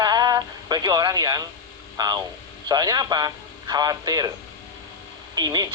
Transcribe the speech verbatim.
bagi orang yang mau. Soalnya apa? Khawatir ini